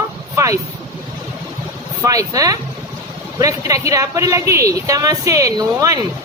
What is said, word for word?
five. five, eh? Kemudian kita nak kira apa dia lagi? Ikan masin, one.